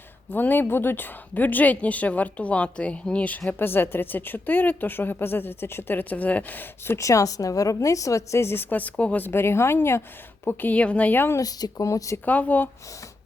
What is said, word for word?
Вони будуть бюджетніше вартувати, ніж Ге Пе Зет тридцять чотири, тому що Ге Пе Зет тридцять чотири – це вже сучасне виробництво, це зі складського зберігання, поки є в наявності, кому цікаво,